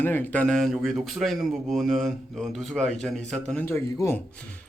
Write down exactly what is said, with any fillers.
일단은 여기 녹슬어 있는 부분은 누수가 이전에 있었던 흔적이고